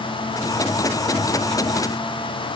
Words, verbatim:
(no speech)